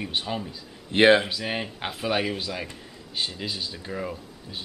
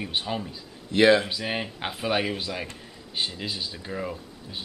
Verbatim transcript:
we was homies. Yeah. You know what I'm saying? I feel like it was like, shit, this is the girl.